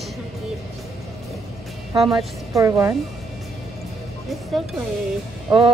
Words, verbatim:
How much for one? It's okay. Oh.